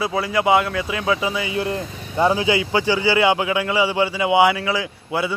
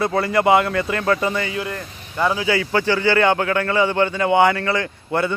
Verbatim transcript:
പൊളിഞ്ഞ ഭാഗം എത്രയും പെട്ടെന്ന് ഈ ഒരു കാരണം എന്ന് വെച്ചാൽ ഇപ്പോൾ ചെറിയ ചെറിയ അപകടങ്ങൾ അതുപോലെ തന്നെ വാഹനങ്ങൾ വരുന്ന